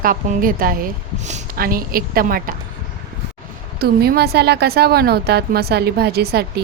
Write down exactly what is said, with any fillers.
कापून घेत आहे आणि एक टमाटा. तुम्ही मसाला कसा बनवतात मसाली भाजीसाठी